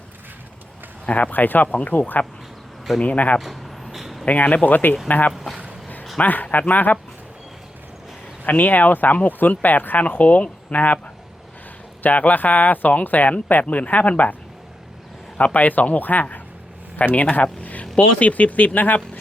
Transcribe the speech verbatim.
นะครับใครชอบของถูกครับตัวนี้นะครับใช้งานได้ปกตินะครับมาถัดมาครับอันนี้ แอล สามหกศูนย์แปดคันโค้งนะครับจากราคา สองแสนแปดหมื่นห้าพัน บาทเอาไปสองหกห้าคันนี้นะครับโปรสิบ สิบ สิบนะครับ